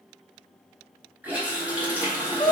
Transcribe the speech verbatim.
(no speech)